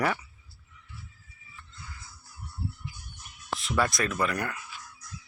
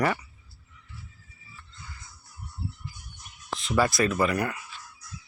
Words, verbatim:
Back side பாருங்கள்.